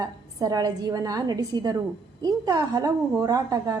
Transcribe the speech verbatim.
ಸರಳ ಜೀವನ ನಡೆಸಿದರು. ಇಂಥ ಹಲವು ಹೋರಾಟಗಾರ